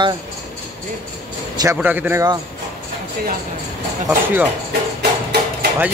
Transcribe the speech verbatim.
छः फुटा कितने का? अस्सी का।